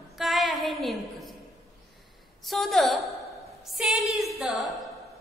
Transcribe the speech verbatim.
काय आहे नेमकं. So the cell is the